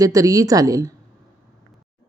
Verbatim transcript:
ते तरीही चालेल.